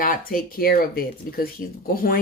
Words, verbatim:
God take care of it, because he's going